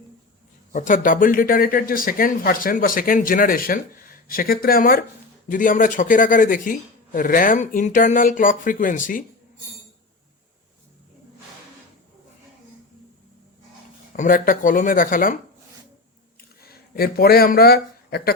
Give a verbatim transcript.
অর্থাৎ double data রেটের যে সেকেন্ড ভার্সন বা সেকেন্ড জেনারেশন, সেক্ষেত্রে আমার যদি আমরা ছকের আকারে দেখি, র্যাম ইন্টারনাল ক্লক ফ্রিকোয়েন্সি আমরা একটা কলমে দেখালাম। এরপরে আমরা একটা